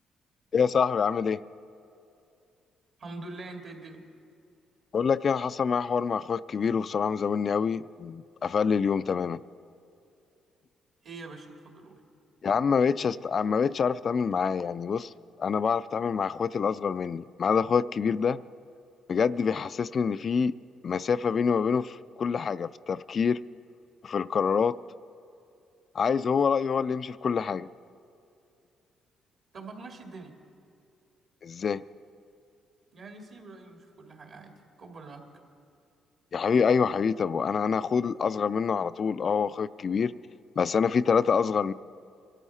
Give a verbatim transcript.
ايه يا صاحبي عامل ايه؟ الحمد لله. انت إيه الدنيا؟ بقول لك ايه، حصل معايا حوار مع اخويا الكبير وبصراحه مزودني قوي. قفل لي اليوم تماما. ايه يا باشا، اتفضل قول. يا عم ما بقتش أست... ما بقتش عارف اتعامل معاه. يعني بص، انا بعرف اتعامل مع اخواتي الاصغر مني، ما عدا اخويا الكبير ده. بجد بيحسسني ان في مسافه بيني وبينه في كل حاجه، في التفكير وفي القرارات. عايز هو رايه هو اللي يمشي في كل حاجه. طب ما تمشي الدنيا. ازاي؟ يعني سيب رأيه مش في كل حاجة، عادي كبر دماغك. يا حبيبي ايوه حبيبي، طب وانا انا اخوه الاصغر منه على طول، اه هو اخويا الكبير، بس انا في ثلاثه اصغر منه.